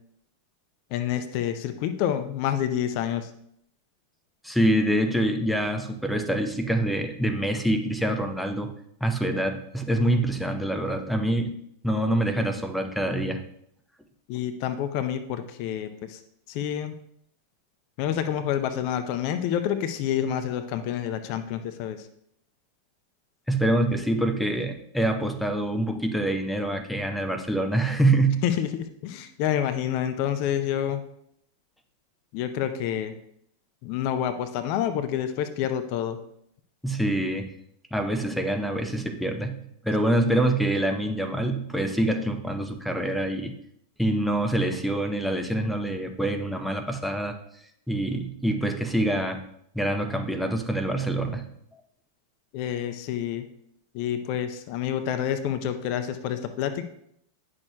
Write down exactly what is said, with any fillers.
en este circuito, más de diez años. Sí, de hecho ya superó estadísticas de, de Messi y Cristiano Ronaldo a su edad. Es, es muy impresionante, la verdad. A mí no, no me deja de asombrar cada día. Y tampoco a mí porque, pues, sí, me gusta cómo juega el Barcelona actualmente. Yo creo que sí, ellos van a ser los campeones de la Champions esta vez. Esperemos que sí, porque he apostado un poquito de dinero a que gane el Barcelona. Ya me imagino, entonces yo, yo creo que no voy a apostar nada porque después pierdo todo. Sí, a veces se gana, a veces se pierde. Pero bueno, esperemos que Lamine Yamal pues siga triunfando su carrera y, y no se lesione, las lesiones no le jueguen una mala pasada y, y pues que siga ganando campeonatos con el Barcelona. Eh, sí, y pues amigo, te agradezco mucho, gracias por esta plática.